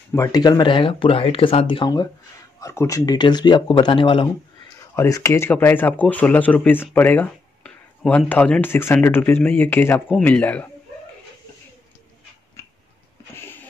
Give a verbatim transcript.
Vertical में रहेगा, पूरा हाइट के साथ दिखाऊंगा और कुछ डिटेल्स भी आपको बताने वाला हूँ। और इस केज का प्राइस आपको सोलह सौ रुपीज़ पड़ेगा, one thousand six hundred rupees में ये केज आपको मिल जाएगा।